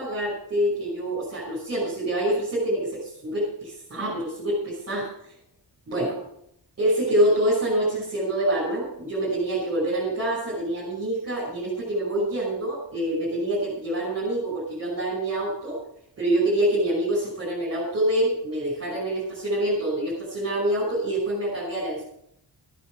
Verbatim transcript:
pagarte, que yo, o sea, lo siento, si te vaya a ofrecer tiene que ser súper pesado, pero súper pesado. Bueno, él se quedó toda esa noche haciendo de barman, yo me tenía que volver a mi casa, tenía a mi hija, y en esta que me voy yendo, eh, me tenía que llevar un amigo, porque yo andaba en mi auto, pero yo quería que mi amigo se fuera en el auto de él, me dejara en el estacionamiento donde yo estacionaba mi auto, y después me acarreara eso.